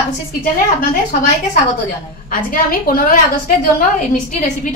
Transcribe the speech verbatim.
আংশিস কিচেনে আপনাদের সবাইকে স্বাগত জানাই। আজকে আমি পনেরোই আগস্টের জন্য এই মিষ্টি রেসিপি